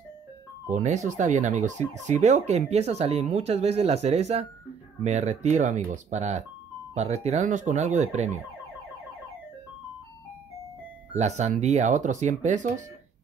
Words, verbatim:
Con eso está bien, amigos. Si, si veo que empieza a salir muchas veces la cereza, me retiro, amigos, para, para retirarnos con algo de premio. La sandía, otros cien pesos.